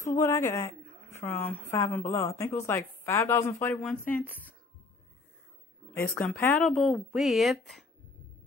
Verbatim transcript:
This is what I got from Five and Below. I think it was like five dollars and forty-one cents. It's compatible with